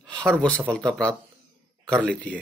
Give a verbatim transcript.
हर वो सफलता प्राप्त कर लेती है।